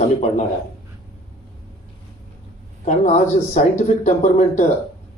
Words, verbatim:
कमी पडणार आहे. कारण आज सायंटिफिक टेम्परमेंट